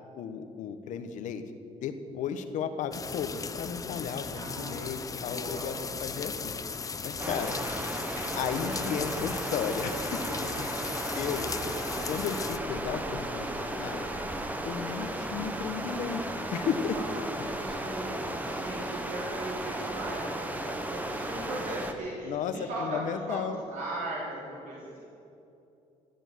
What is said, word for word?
o, o creme de leite depois que eu apago o fogo, para não falhar o creme de leite e tal, eu já vou fazer assim. Mas, cara, aí que entra a história. Eu, quando eu fui pegar o fogo, eu não tinha. Nossa, é fundamental.